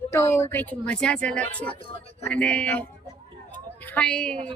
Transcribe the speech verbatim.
તો કંઈક મજા જ અલગ છે. અને હાય